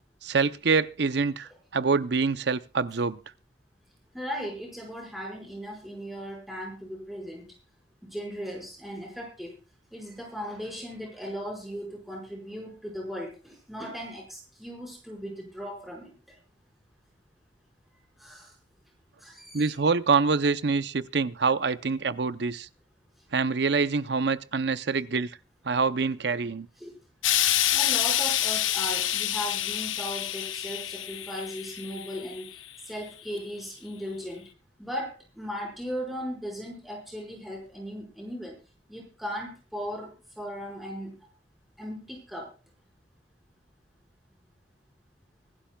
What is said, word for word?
Self care isn't about being self absorbed. Right, it's about having enough in your tank to be present, generous, and effective. It's the foundation that allows you to contribute to the world, not an excuse to withdraw from it. This whole conversation is shifting how I think about this. I am realizing how much unnecessary guilt I have been carrying. A lot of us are. We have been taught that self sacrifice is noble and self care is indulgent. But martyrdom doesn't actually help any, anyone. You can't pour from an empty cup.